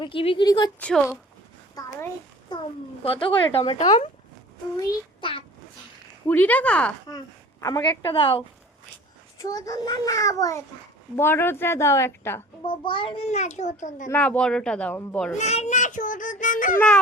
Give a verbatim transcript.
কি বিক্রি করছো? কত করে টমেটো? কুড়ি টাকা। আমাকে একটা দাও। বড়টা দাও একটা। না বড়টা দাও। বড় না